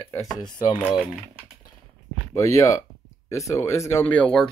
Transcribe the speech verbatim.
That's just some of them. But yeah, it's a, it's gonna be a work.